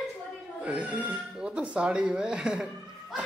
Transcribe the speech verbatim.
वो तो साड़ी है।